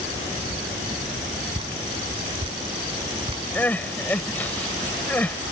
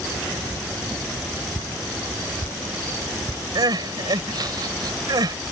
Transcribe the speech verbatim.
Uh, uh, uh.